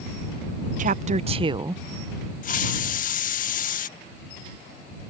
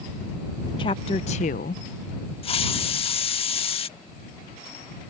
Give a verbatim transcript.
Chapter two.